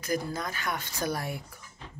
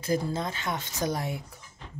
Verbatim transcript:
did not have to like